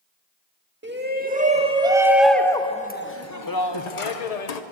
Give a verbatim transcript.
Bravo.